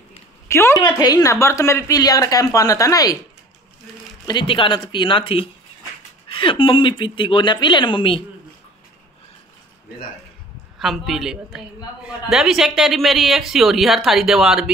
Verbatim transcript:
क्यों? मैं थे ही ना, बर्त में भी पी लिया, अगर कैंप आना था ना, ये रितिका ने तो पीना थी, मम्मी पीती को ना, पी ले ना मम्मी, हम पी ले। देवी से तेरी मेरी एक सी हो रही हर थारी दीवार भी।